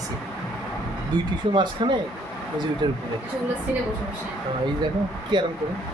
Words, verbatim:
দুই টিস্যু মাঝখানে ওই যে ওইটার উপরে এই দেখো কি আরাম করে